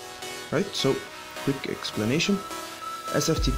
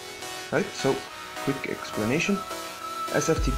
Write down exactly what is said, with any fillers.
Right, so quick explanation. S F T